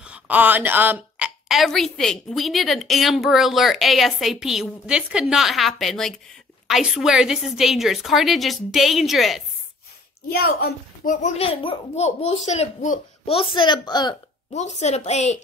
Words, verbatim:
on um, everything. We need an Amber Alert ASAP. This could not happen. Like, I swear, this is dangerous. Carnage is dangerous. Yo, um, we're, we're gonna we're, we'll we'll set up we'll we'll set up uh we'll set up a